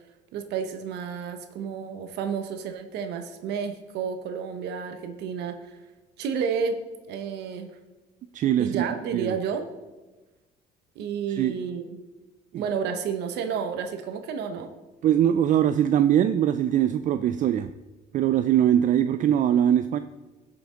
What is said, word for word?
los países más como famosos en el tema es México, Colombia, Argentina, Chile, eh, Chile, y sí, ya, diría Chile. yo. Sí, Y bueno, Brasil, no sé, no, Brasil como que no, no. pues no, o sea, Brasil también, Brasil tiene su propia historia, pero Brasil no entra ahí porque no hablaban español.